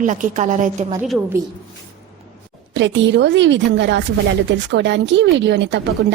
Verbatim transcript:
Lucky colour అయితే మరి ruby. ప్రతిరోజు ఈ విధంగా రాశి ఫలాలు తెలుసుకోవడానికి వీడియోని తప్పకుండా